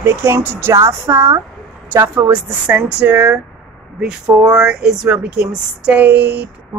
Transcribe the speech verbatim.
They came to Jaffa. Jaffa was the center before Israel became a state.